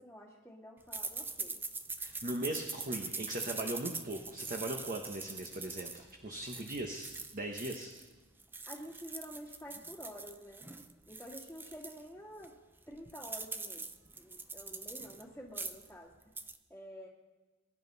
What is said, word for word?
eu acho que ainda é um salário ok. No mês ruim, em que você trabalhou muito pouco, você trabalhou quanto nesse mês, por exemplo? Tipo, uns cinco dias? dez dias? A gente geralmente faz por horas, né? Então a gente não chega nem a trinta horas no mês. Eu, nem não, na semana, no caso. É,